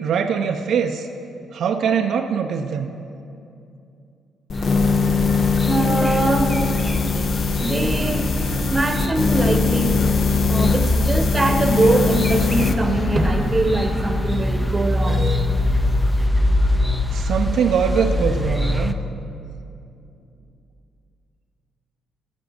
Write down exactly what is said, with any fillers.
Right on your face. How can I not notice them? Uh, they match them slightly. Uh, it's just that the board infection is coming and I feel like something will go wrong. Something always goes wrong, huh?